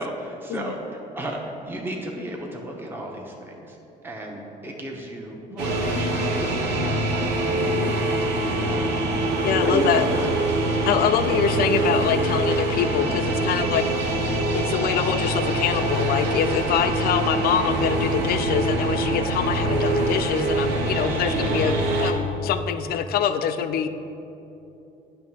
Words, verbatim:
So so, uh, you need to be able to look at all these things, and it gives you motivation. Yeah, I love that. I I love what you were saying about, like, telling other people, 'cause it's kind of like it's a way to hold yourself accountable, like, if if I tell my mom I'm gonna do the dishes, and then when she gets home, I haven't done the dishes, and I'm you know, there's gonna be a a something's gonna come of it, there's gonna be